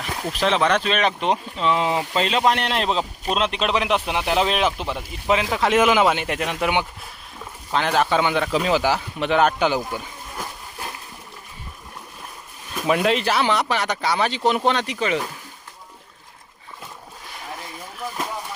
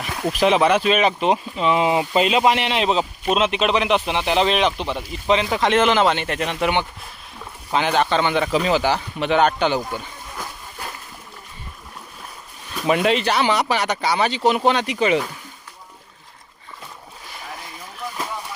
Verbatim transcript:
उपसायला बराच वेळ लागतो. पहिलं पाणी आहे ना हे बघा पूर्ण तिकडपर्यंत असतं ना त्याला वेळ लागतो बराच. इथपर्यंत खाली झालं ना पाणी त्याच्यानंतर मग पाण्याचा आकारमान जरा कमी होता मग जरा आटला लवकर. मंडई जाम पण आता कामाची कोण कोण ती कळत.